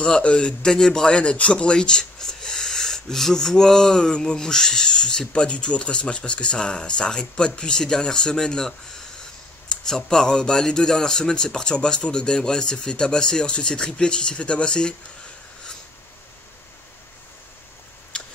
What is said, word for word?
Euh, Daniel Bryan et Triple H. Je vois, euh, moi, moi je, je sais pas du tout entre ce match parce que ça, ça arrête pas depuis ces dernières semaines là. Ça part, euh, bah les deux dernières semaines c'est parti en baston, donc Daniel Bryan s'est fait tabasser, ensuite c'est Triple H qui s'est fait tabasser.